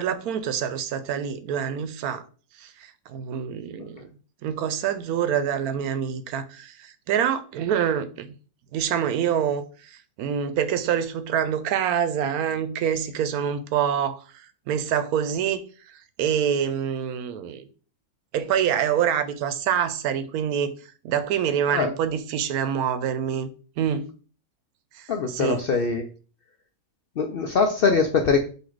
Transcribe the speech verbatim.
Appunto sarò stata lì due anni fa, um, in Costa Azzurra dalla mia amica, però diciamo io, mm, perché sto ristrutturando casa anche, sì che sono un po' messa così e, mm, e poi eh, ora abito a Sassari, quindi da qui mi rimane un Ah, po' difficile muovermi. Mm, ah, però sì. sei... no- no, Sassari, aspetta, ri-